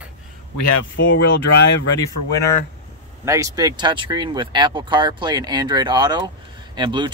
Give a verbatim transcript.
We have four-wheel drive ready for winter. Nice big touchscreen with Apple CarPlay and Android Auto and Bluetooth